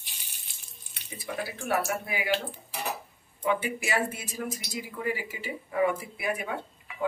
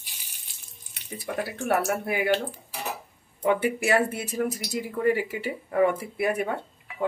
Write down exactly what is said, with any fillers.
তেজপাতাটা একটু লাল লাল হয়ে গেল। অর্ধেক পেঁয়াজ দিয়েছিলাম ঝিরি ঝিরি করে কেটে, আর অর্ধেক পেঁয়াজ এবার